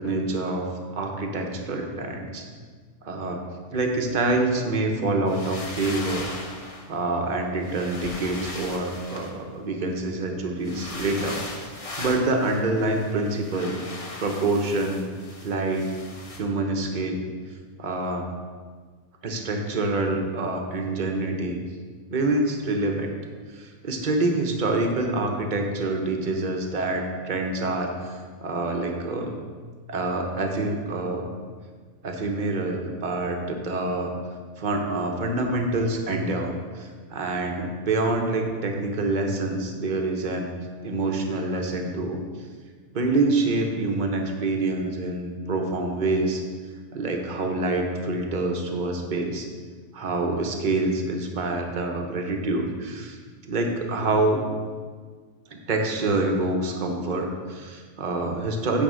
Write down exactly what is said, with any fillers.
knowledge of architectural trends. Uh, like styles may fall out of favor uh, and return decades or uh, we can say centuries later. But the underlying principle, proportion, light, human skin, uh, structural uh, ingenuity remains relevant. Studying historical architecture teaches us that trends are uh, like uh, uh, ephe- uh, ephemeral, but the fun, uh, fundamentals endure. And beyond like technical lessons, there is an emotional lesson too. Buildings shape human experience in profound ways, like how light filters through a space, how scales inspire the gratitude, like how texture evokes comfort. Uh, historical